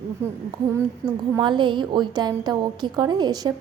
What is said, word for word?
ঘুম ঘুমালেই ওই টাইমটা ও কী করে এসে